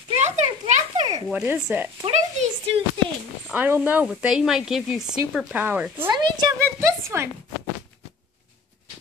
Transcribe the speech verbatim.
Brother, brother. What is it? What are these two things? I don't know, but they might give you superpowers. Let me jump at this one.